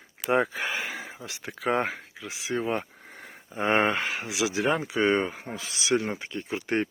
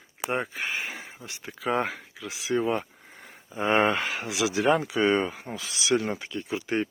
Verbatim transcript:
Так, ось така красива е, за ділянкою, ну, сильно такий крутий